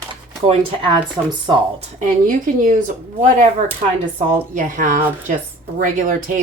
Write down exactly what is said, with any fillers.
going to add some salt. And you can use whatever kind of salt you have, just regular table